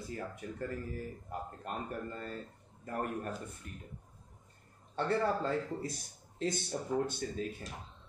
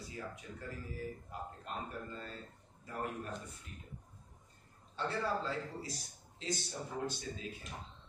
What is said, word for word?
आप चिल करेंगे, आपके काम करना है, now you have the freedom. अगर आप लाइफ को इस इस अप्रोच से देखें